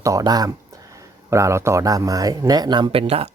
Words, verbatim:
ต่อด้ามเวลาเราต่อด้ามไม้แนะนำเป็นด้าม